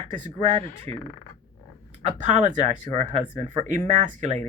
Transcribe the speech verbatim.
practice gratitude. Apologize to her husband for emasculating